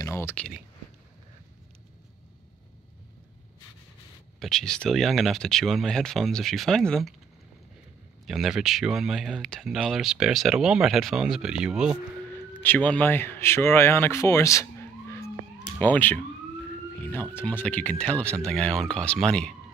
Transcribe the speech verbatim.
An old kitty. But she's still young enough to chew on my headphones if she finds them. You'll never chew on my uh, ten dollar spare set of Walmart headphones, but you will chew on my Shure Ionic fours. Won't you? You know, it's almost like you can tell if something I own costs money.